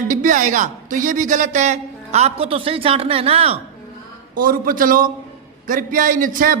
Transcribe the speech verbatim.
डिब्बी आएगा तो ये भी गलत है। आपको तो सही छांटना है ना। और ऊपर चलो, कृपया इन छह